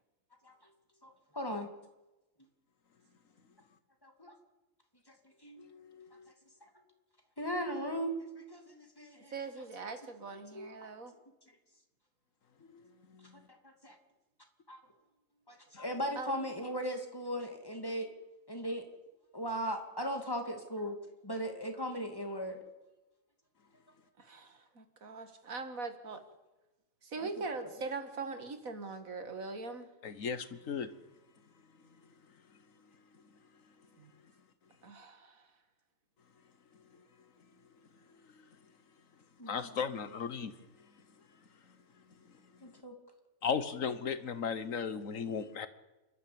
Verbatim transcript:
Hold on. He's not in the room. It says he's active on here, though. Everybody um, call me anywhere at school, and they, and they, well, I don't talk at school, but they, they call me the N-word. Oh my gosh. I'm about to call. See, we could stay on the phone with Ethan longer, William. Uh, yes, we could. I started not to leave. Also, don't let nobody know when he won't have